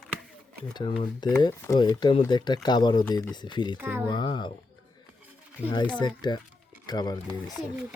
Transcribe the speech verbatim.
এটার মধ্যে ও একটার মধ্যে একটা কভারও দিয়ে দিছে ফ্রিতে। ওয়াও, নাইস একটা কভার দিয়ে দিছে।